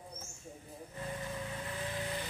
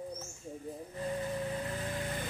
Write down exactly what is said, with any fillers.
(no speech)